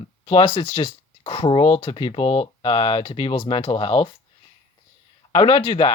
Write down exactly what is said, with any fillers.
plus, it's just cruel to people, uh, to people's mental health. I would not do that.